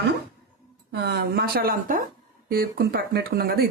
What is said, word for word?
మసాలా అంతా వేపుకుని పక్కన పెట్టుకున్నాం కదా